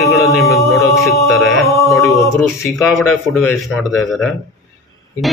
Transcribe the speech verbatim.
ನಿಮಗೆ ನೋಡೋಕೆ ಸಿಗ್ತಾರೆ ನೋಡಿ. ಒಬ್ರು ಸಿಕ್ಕಾಪಟ್ಟೆ ಫುಡ್ ವೇಸ್ಟ್ ಮಾಡ್ತಾ ಇದ್ದಾರೆ.